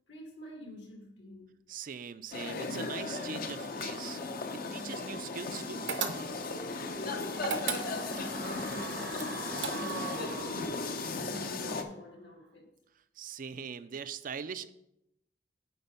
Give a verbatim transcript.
breaks my usual routine. Same, same. It's a nice change of pace. It teaches new skills too. Also, I love modern outfits. Same. They're stylish